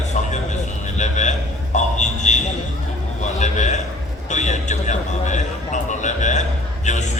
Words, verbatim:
ဆောင်ရွက်မယ်ဆိုရင်လည်းပဲအောင်မြင်ခြင်းဟိုကလည်းပဲတို့ရဲ့ကြုံရမှာပဲနောက်တော့လည်းပဲပျော်ရွှင်